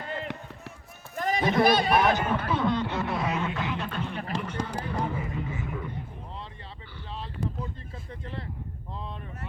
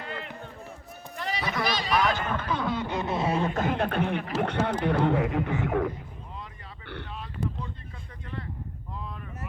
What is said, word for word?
ये जो आज उठती हुई गेंदें हैं ये कहीं ना कहीं नुकसान दे रही है किसी को।